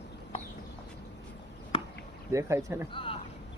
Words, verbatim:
દેખાય છે ને?